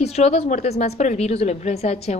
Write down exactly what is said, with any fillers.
registró dos muertes más por el virus de la influenza H